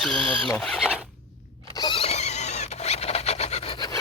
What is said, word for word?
Цілим одно.